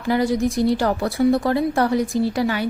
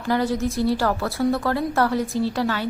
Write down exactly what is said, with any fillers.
আপনারা যদি চিনিটা অপছন্দ করেন তাহলে চিনিটা নাই